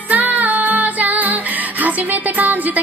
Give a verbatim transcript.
そうじゃん初めて感じた